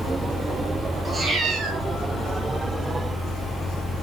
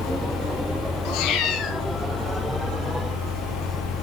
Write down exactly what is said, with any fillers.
(no speech)